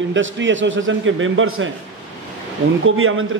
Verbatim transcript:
industry association के members हैं उनको भी आमंत्रित